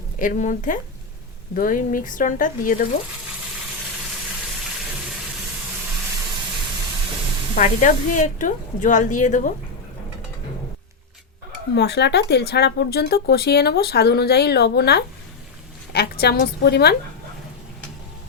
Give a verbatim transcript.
এর মধ্যে দই মিশ্রণটা দিয়ে দেব। বাটিটা ধুয়ে একটু জল দিয়ে দেব। মশলাটা তেল ছাড়া পর্যন্ত কষিয়ে নেব। স্বাদ অনুযায়ী লবণ আর এক চামচ পরিমাণ